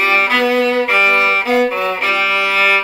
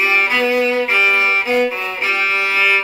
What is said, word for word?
(no speech)